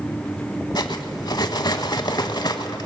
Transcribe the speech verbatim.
(no speech)